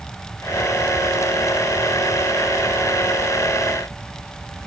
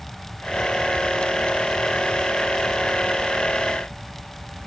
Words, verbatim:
(no speech)